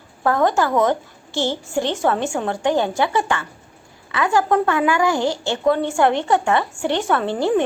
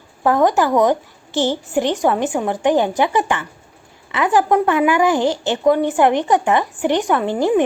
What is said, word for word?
पाहत आहोत की श्री स्वामी समर्थ यांच्या कथा. आज आपण पाहणार आहे एकोणीसावी कथा श्री स्वामींनी